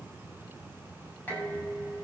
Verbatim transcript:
(no speech)